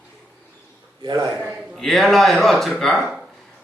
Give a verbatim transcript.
ஏழாயிரம் ஏழாயிரம் ரூபா வச்சிருக்கான்.